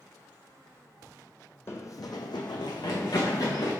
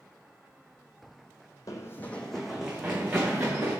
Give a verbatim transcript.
(no speech)